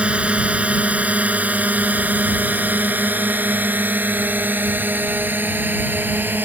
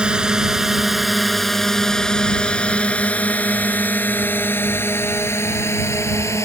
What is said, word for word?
(no speech)